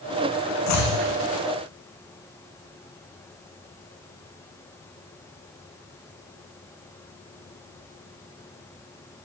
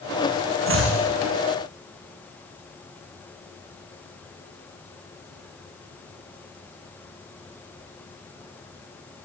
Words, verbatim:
(no speech)